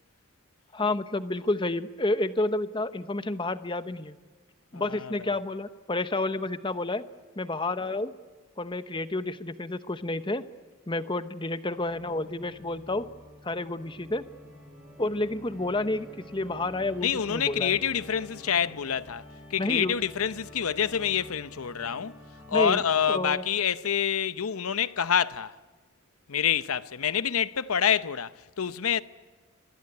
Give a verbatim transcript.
हाँ, मतलब बिल्कुल सही है। ए- एक तो मतलब इतना इन्फॉर्मेशन बाहर दिया भी नहीं है। बस इसने क्या हम्म। बोला, परेश रावल ने बस इतना बोला है, मैं बाहर आया हूँ और मेरे क्रिएटिव डिफरेंसेस कुछ नहीं थे। मेरे को डायरेक्टर को है ना ऑल दी बेस्ट बोलता हूँ, सारे गुड विशेस है। और लेकिन कुछ बोला नहीं कि किस लिए बाहर आया, वो नहीं, कुछ नहीं उन्होंने बोला है। क्रिएटिव डिफरेंसेस शायद बोला था कि नहीं क्रिएटिव डिफरेंसेस की वजह से मैं ये फिल्म छोड़ रहा हूँ। और नहीं अ, बाकी ऐसे यूँ उन्होंने कहा था। मेरे हिसाब से मैंने भी नेट पे पढ़ा है थोड़ा, तो उसमें